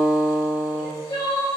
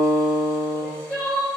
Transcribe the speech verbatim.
(no speech)